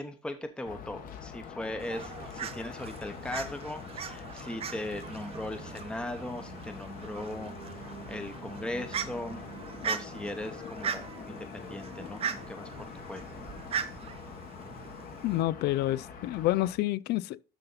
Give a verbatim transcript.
fue el que te votó, si fue es si tienes ahorita el cargo, si te nombró el Senado, si te nombró el Congreso, o si eres como independiente, ¿no? Que vas por tu cuenta. No, pero este, bueno, sí, quién sé.